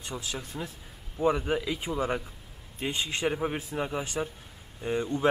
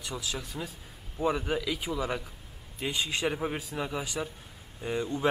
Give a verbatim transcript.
çalışacaksınız. Bu arada ek olarak değişik işler yapabilirsiniz arkadaşlar. Uber